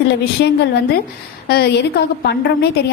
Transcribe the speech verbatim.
சில விஷயங்கள் வந்து எதுக்காக பண்ணுறோம்னே தெரியாது.